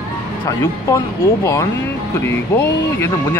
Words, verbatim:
자 육 번, 오 번, 그리고 얘는 뭐냐,